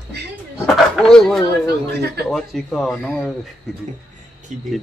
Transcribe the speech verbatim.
Ôi ôi ôi ôi, cậu chị cỏ nó